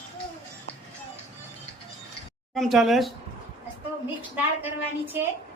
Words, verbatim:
કેમ ચાલે? તો મિક્સ દાળ કરવાની છે